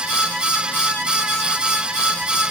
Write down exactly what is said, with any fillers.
(no speech)